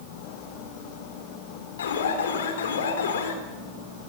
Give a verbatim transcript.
(no speech)